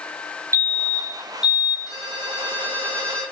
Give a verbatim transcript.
(no speech)